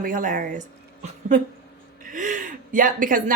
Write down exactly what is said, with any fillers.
be hilarious. Yep, because now